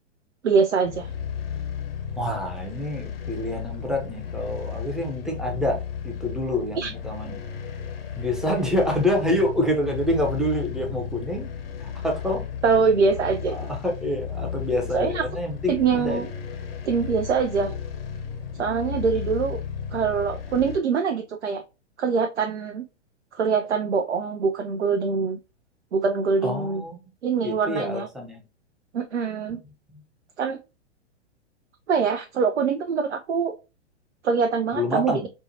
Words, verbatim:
Biasa aja. Wah, ini pilihan yang berat nih. Kalau aku sih yang penting ada, itu dulu yang Ih. utamanya. Di saat dia ada, hayo gitu kan. Jadi nggak peduli dia mau kuning atau Atau biasa aja gitu? iya, atau biasa aja, Soalnya aku karena yang penting tim yang ada. tim biasa aja. Soalnya dari dulu kalau kuning tuh gimana gitu, kayak kelihatan kelihatan bohong, bukan golden bukan golden Oh, ini itu ya warnanya. alasannya? Mhm. Kan apa ya, kalau kuning tuh menurut aku kelihatan banget Belum kamu di matang?